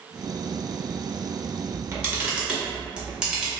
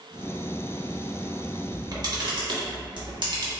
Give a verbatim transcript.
(no speech)